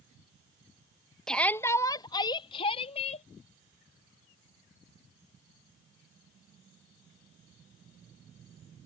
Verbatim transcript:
Ten dollars? Are you kidding me?